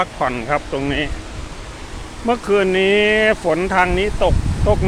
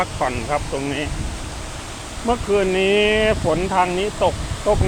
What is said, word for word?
พักผ่อนครับตรงนี้เมื่อคืนนี้ฝนทางนี้ตกตก